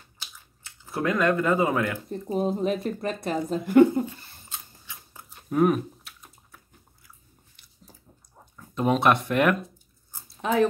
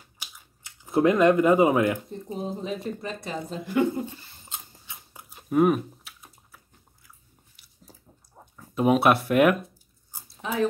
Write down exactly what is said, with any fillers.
Ficou bem leve, né, Dona Maria? Ficou leve pra casa. Hum. Tomar um café. Ah, eu